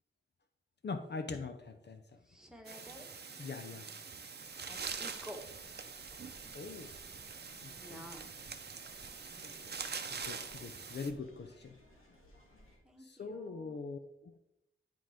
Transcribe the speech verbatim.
No, I cannot have the answer. Shall I tell? Yeah, yeah. Eco. Oh. Yeah. Good, good. Very good question. Thank you. So,